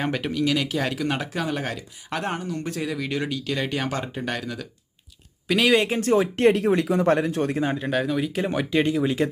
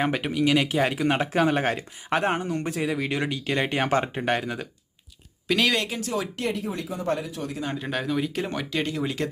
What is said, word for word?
പറ്റും, ഇങ്ങനെയൊക്കെ ആയിരിക്കും നടക്കുക എന്നുള്ള കാര്യം. അതാണ് മുമ്പ് ചെയ്ത വീഡിയോയിൽ ഡീറ്റെയിൽ ആയിട്ട് ഞാൻ പറഞ്ഞിട്ടുണ്ടായിരുന്നത്. പിന്നെ ഈ വേക്കൻസി ഒറ്റയടിക്ക് വിളിക്കുമെന്ന് പലരും ചോദിക്കുന്ന കണ്ടിട്ടുണ്ടായിരുന്നു. ഒരിക്കലും ഒറ്റയടിക്ക് വിളിക്കത്തില്ല.